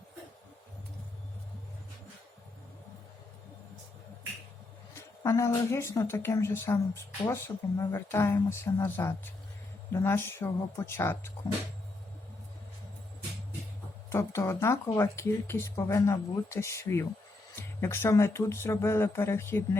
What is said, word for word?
Аналогічно таким же самим способом ми вертаємося назад до нашого початку. Тобто однакова кількість повинна бути швів. Якщо ми тут зробили перехідний